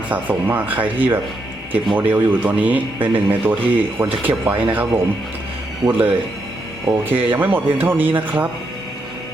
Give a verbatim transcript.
สะสมมากใครที่แบบเก็บโมเดลอยู่ตัวนี้เป็นหนึ่งในตัวที่ควรจะเก็บไว้นะครับผมพูดเลยโอเคยังไม่หมดเพียงเท่านี้นะครับ